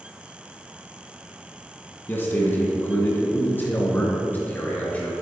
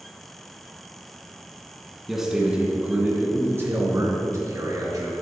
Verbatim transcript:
Yes, David, he concluded, it wouldn't entail murder to carry out your